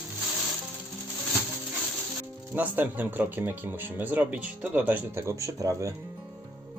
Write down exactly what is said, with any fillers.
Następnym krokiem, jaki musimy zrobić, to dodać do tego przyprawy.